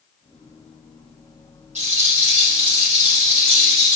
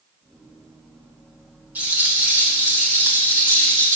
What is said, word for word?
(no speech)